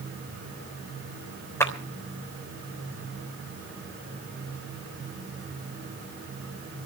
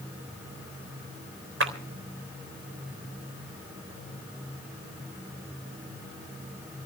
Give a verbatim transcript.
(no speech)